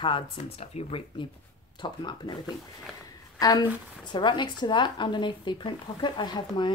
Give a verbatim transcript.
cards and stuff. You, re you top them up and everything. Um, so right next to that, underneath the print pocket, I have my